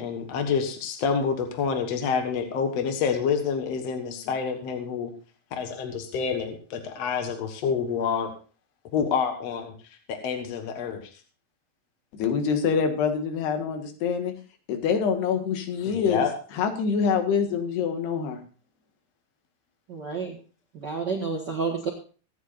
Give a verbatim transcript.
and I just stumbled upon it, just having it open. It says wisdom is in the sight of him who has understanding, but the eyes of a fool who are who are on the ends of the earth. Did we just say that brother didn't have no understanding? If they don't know who she is, yeah. How can you have wisdom if you don't know her? Right. Now they know it's the Holy Ghost.